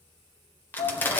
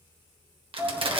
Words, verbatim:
(no speech)